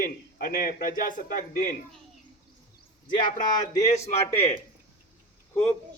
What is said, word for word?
અને પ્રજાસત્તાક દિન જે આપણા દેશ માટે ખૂબ